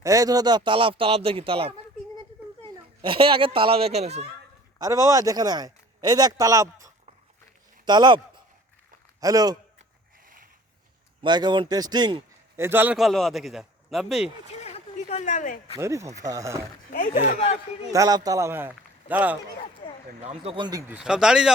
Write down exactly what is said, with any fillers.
এই ধরে দাও তালাব তালাব দেখি তালাব এই আগে তালাব এখানে আছে আরে বাবা দেখে না এই দেখ Talab Talab hello microphone testing এই জলের কল বাবা দেখি যা নাববি কি কল নাবে আরে বাবা এই তালাব তালাব হ্যাঁ দাঁড়াও নাম তো কোন দিক দিস সব দাঁড়িয়ে